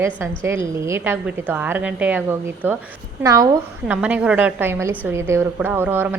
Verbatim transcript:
ಸಂಜೆ ಲೇಟ್ ಆಗಿಬಿಟ್ಟಿತ್ತು, ಆರು ಗಂಟೆ ಆಗೋಗಿತ್ತು. ನಾವು ನಮ್ಮನೆಗೆ ಹೊರಡೋ ಟೈಮಲ್ಲಿ ಸೂರ್ಯದೇವರು ಕೂಡ ಅವರವರ